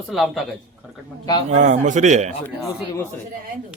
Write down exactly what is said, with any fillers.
लांब टाकायचं. मसुरी आहे.